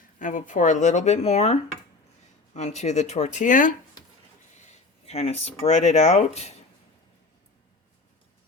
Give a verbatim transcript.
I will pour a little bit more onto the tortilla, kind of spread it out.